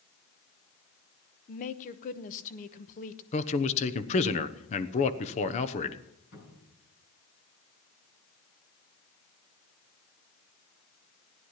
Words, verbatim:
Make your goodness to me complete. Guthrum was taken prisoner and brought before Alfred.